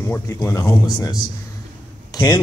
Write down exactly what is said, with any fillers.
more people into homelessness. Can